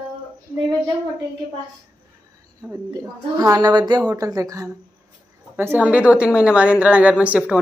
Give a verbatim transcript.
नैवेद्य होटल के पास। नैवेद्य, हाँ नैवेद्य होटल देखा है। वैसे हम भी दो तीन महीने बाद इंदिरा नगर में शिफ्ट होने